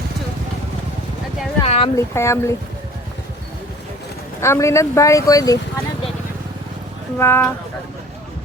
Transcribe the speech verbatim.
અત્યારે આંબલી ખાય આંબલી આંબલી નથી ભાડી કોઈ દી વાહ